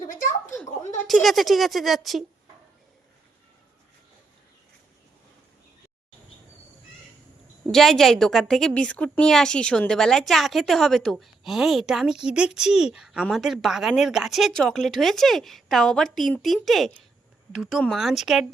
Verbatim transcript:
তুমি যাও, কি গন্ধ। ঠিক আছে ঠিক আছে যাচ্ছি। যাই যাই দোকান থেকে বিস্কুট নিয়ে আসি, সন্ধেবেলায় চা খেতে হবে তো। হ্যাঁ, এটা আমি কি দেখছি, আমাদের বাগানের গাছে চকলেট হয়েছে, তাও আবার তিন তিনটে। দুটো মাঞ্চ ক্যাট